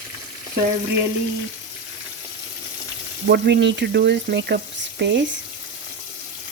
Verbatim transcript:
So I've really, what we need to do is make up space